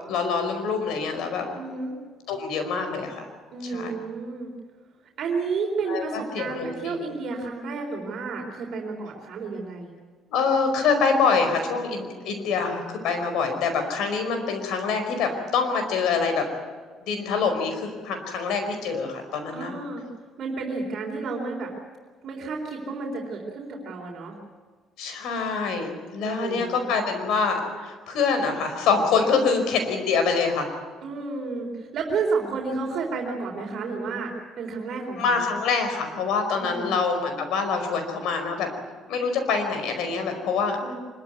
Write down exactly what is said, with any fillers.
ร้อน ๆ รุ่ม ๆ อะไรอย่างเงี้ย แล้วแบบ ตุ่มเยอะมากเลยอะค่ะ อืใช่ ม อันนี้เป็ใชน่ ประสบกภาคเสียางรณไ์ไปเทปกตี่ี ยวอินเดียครั้งแรก หรือว่าเคยไปมาก่อนคะ หรือยังไง? เออ เคยไปบ่อยค่ะ ช่วงอิน อินเดียค่ะ คือไปมาบ่อย แต่แบบครั้งนี้มันเป็นครั้งแรกที่แบบต้องมาเจออะไรแบบดินถล่ม งี้ คือครั้ง ครั้งแรกที่เจออะค่ะตอนนั้อน๋อ น่ะ มันเป็นเหตุการณ์ที่เราไม่แบบ ไม่คาดคิดว่ามันจะเกิดขึ้นกับเราอะเนาะ ใช่ แล้อืวทีเนี้ยก็กลายม เป็นว่า เพื่อนอะค่ะ สอง คน ก็คือเข็ดอินเดียไปเลยค่ะ อืม แล้วเพื่อน สอง คนนี้เขาเคยไปมาก่อนไหมคะ หรือว่าเป็นครั้งแรกของเขมาา? ครั้งแรกค่ะ เพราะว่าตอนอืนั้นเรา เหมือนม กับว่าเราชวนเขามาเนาะ แบบไม่รู้จะไปไหน อะไรอย่างเงี้ย แบบเพราะว่า อืม